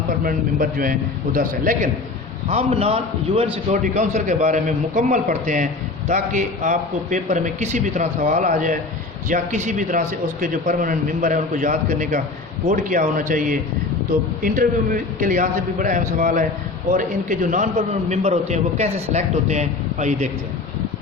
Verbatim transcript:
Permanent member जो हैं वो दस हैं, लेकिन हम नॉन यूएन सिक्योरिटी काउंसिल के बारे में मुकम्मल पढ़ते हैं ताकि आपको पेपर में किसी भी तरह सवाल आ जाए या किसी भी तरह से उसके जो परमानेंट मेंबर हैं उनको याद करने का कोड क्या होना चाहिए। तो इंटरव्यू के लिहाज से भी बड़ा अहम सवाल है, और इनके जो नॉन परमानेंट मेंबर होते हैं वो कैसे सेलेक्ट होते हैं, आइए देखते हैं।